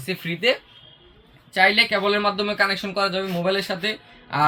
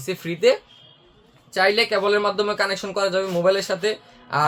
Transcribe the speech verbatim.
সে ফ্রিতে, চাইলে কেবলের মাধ্যমে কানেকশন করা যাবে মোবাইলের সাথে।